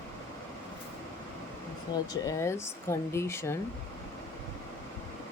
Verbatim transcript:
such as condition,